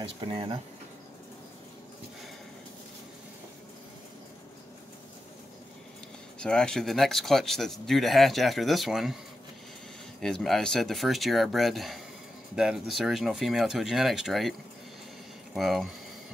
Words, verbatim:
Nice banana. So actually the next clutch that's due to hatch after this one is, I said the first year I bred that this original female to a genetic stripe. Well,